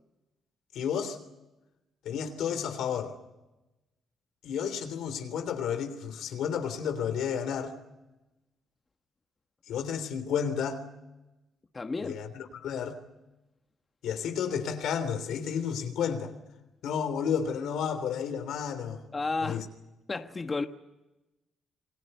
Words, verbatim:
Y vos tenías todo eso a favor. Y hoy yo tengo un cincuenta por ciento de probabilidad de ganar. Y vos tenés cincuenta también de ganar o perder. Y así todo te estás cagando, seguís teniendo un cincuenta. No, boludo, pero no va por ahí la mano. Ah, la psicología.